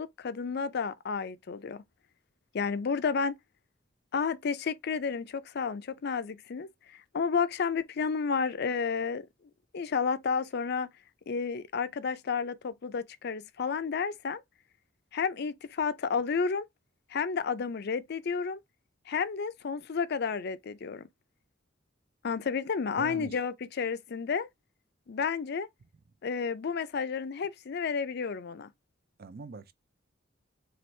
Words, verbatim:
kadına da ait oluyor. Yani burada ben, aa teşekkür ederim, çok sağ olun, çok naziksiniz. Ama bu akşam bir planım var. Ee, İnşallah daha sonra e, arkadaşlarla toplu da çıkarız falan dersem hem iltifatı alıyorum, hem de adamı reddediyorum, hem de sonsuza kadar reddediyorum. Anlatabildim mi? Aynı Yani cevap içerisinde bence e, bu mesajların hepsini verebiliyorum ona. ama bak